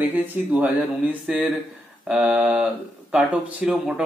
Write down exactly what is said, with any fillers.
দেখেছি দু হাজার উনিশ এর কাট অফ ছিল মোটামুটি